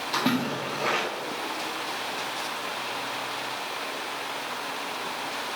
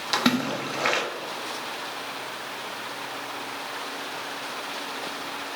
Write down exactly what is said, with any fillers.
(no speech)